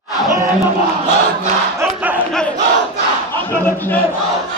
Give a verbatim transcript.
Hoka! Hoka! Hoka! Hoka! Hoka!